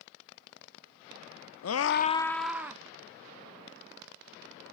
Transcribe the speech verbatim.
Ah!